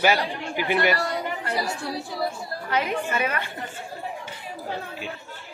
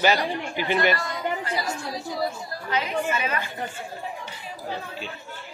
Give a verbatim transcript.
Bag tiffin bag okay.